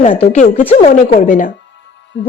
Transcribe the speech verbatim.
না তো, কেউ কিছু মনে করবে না।